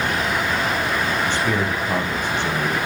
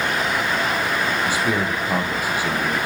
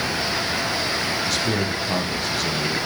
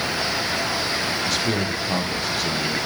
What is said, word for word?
It's weird the context is in here.